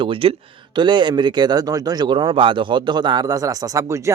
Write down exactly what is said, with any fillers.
গুজিল তোলে আমেরিকা দাস দশ দশ গরমের বাদ হদ হদ আর দাস রাস্তা সাপ গুজি